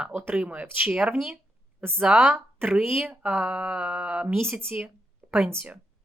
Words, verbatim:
отримує в червні за три а, місяці пенсію.